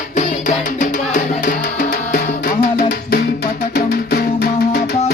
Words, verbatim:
(no speech)